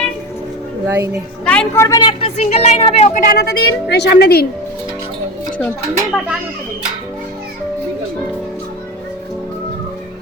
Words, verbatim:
লাইনে লাইন করবেন, একটা সিঙ্গেল লাইন হবে। ওকে ডান হাতে দিন, এই সামনে দিন। চল বা ডান হাতে দিন।